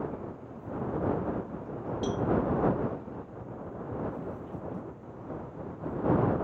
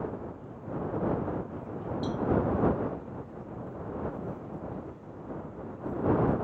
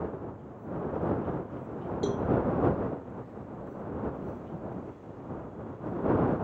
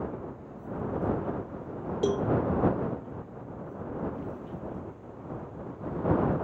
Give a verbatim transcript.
(no speech)